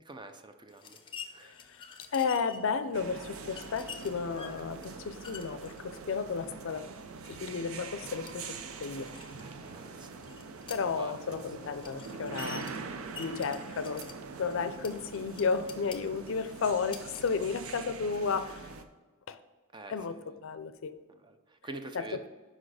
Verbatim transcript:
Com'è essere la più grande? È bello per certi aspetti, ma per certi no, perché ho spianato la strada a tutti, quindi le batoste le ho prese tutte io. Però sono contenta perché ora mi cercano, no dai il consiglio, mi aiuti per favore, posso venire a casa tua? È Eh sì, molto bello, sì. è bello. Quindi Certo. preferi